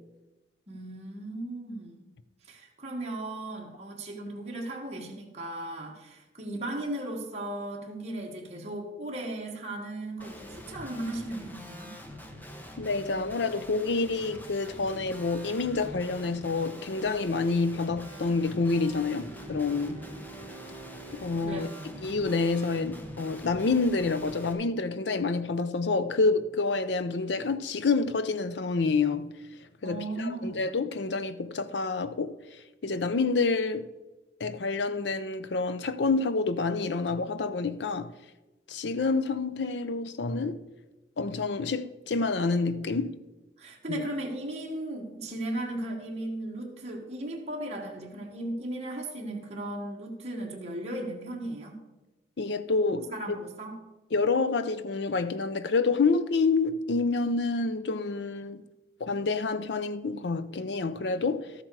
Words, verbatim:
음. 그러면 어, 지금 독일에 살고 계시니까 그 이방인으로서 독일에 이제 계속 오래 사는 걸 좀 추천하시는 편이에요? 근데 이제 아무래도 독일이 그 전에 뭐 이민자 관련해서 굉장히 많이 받았던 게 독일이잖아요. 그런 어, 네. 이유 내에서의 어, 난민들이라고 하죠. 난민들을 굉장히 많이 받았어서 그, 그거에 대한 문제가 지금 터지는 상황이에요. 그래서 비자 어, 문제도 굉장히 복잡하고 이제 난민들에 관련된 그런 사건, 사고도 많이 일어나고 하다 보니까 지금 상태로서는 엄청 쉽지만 않은 느낌? 근데 그러면 이민 진행하는 그런 이민 루트, 이민법이라든지 그런 임, 이민을 할 수 있는 그런 루트는 좀 열려 있는 편이에요? 이게 한국 또 사람으로서? 여러 가지 종류가 있긴 한데 그래도 한국인이면은 좀 관대한 편인 것 같긴 해요. 그래도